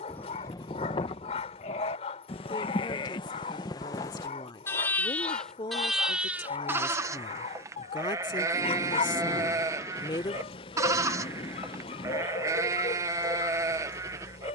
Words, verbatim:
The inheritance of everlasting life. When the fullness of the time was come, God sent forth his Son, made of